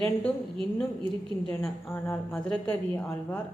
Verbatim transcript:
இரண்டும் இன்னும் இருக்கின்றன. ஆனால் மதுரகவி ஆழ்வார்